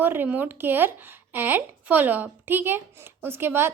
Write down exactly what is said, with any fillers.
For remote care and follow up. ठीक है, उसके बाद